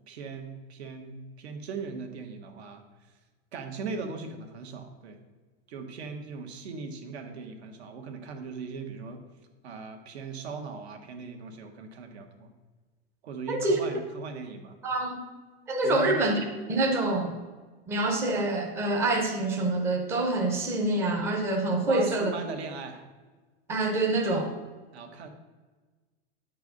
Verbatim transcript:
偏偏偏真人的电影的话，感情类的东西可能很少，对，就偏这种细腻情感的电影很少。我可能看的就是一些，比如说啊、偏烧脑啊，偏那些东西，我可能看的比较多，或者一些科幻科幻电影吧。啊，像那种日本电影那种描写呃爱情什么的都很细腻啊，而且很晦涩的，花束般的恋爱，哎，对那种。然后看